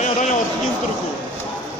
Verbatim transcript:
Daniel, sedím z ruku.